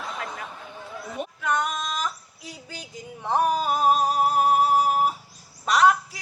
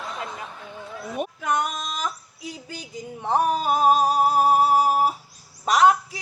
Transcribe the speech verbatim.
Panahon na ibigin mo. Bakit